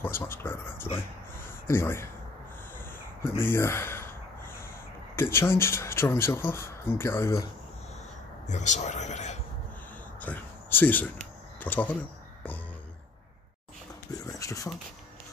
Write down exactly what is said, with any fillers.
quite so much glad about today. Anyway, let me uh, get changed, dry myself off, and get over the other side over there. So, see you soon. Ta-ta for now. Bye. Bit of extra fun.